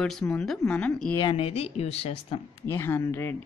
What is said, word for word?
Words ముందు మనం ఏ అనేది యూజ్ చేస్తాం. ఏ హండ్రెడ్,